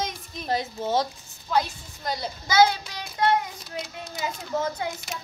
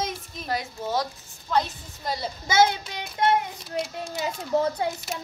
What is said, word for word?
इसकी गाइस बहुत spicy smell है। द बेटा इज वेटिंग। ऐसे बहुत सारी